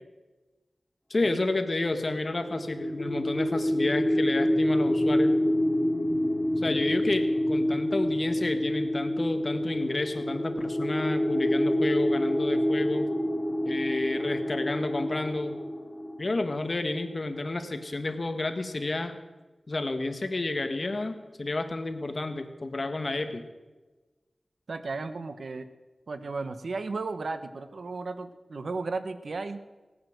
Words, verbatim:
Sí, eso es lo que te digo, o sea, mira la facil- el montón de facilidades que le da Steam a los usuarios. O sea, yo digo que con tanta audiencia que tienen, tanto, tanto ingreso, tanta persona publicando juegos, ganando de juegos, eh, redescargando, comprando, creo que a lo mejor deberían implementar una sección de juegos gratis, sería, o sea, la audiencia que llegaría sería bastante importante comparado con la Epic. O sea, que hagan como que, porque bueno, sí hay juegos gratis, pero estos juegos gratis, los juegos gratis que hay